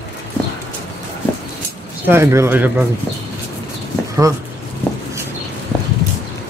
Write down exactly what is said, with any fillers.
Sai, meu, já pra mim. Hã?